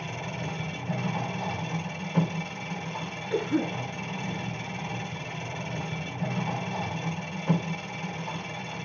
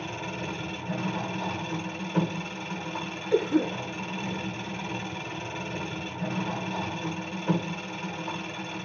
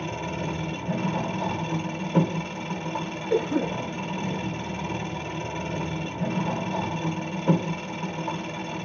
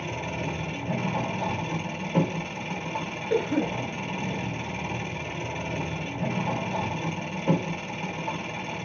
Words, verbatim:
(no speech)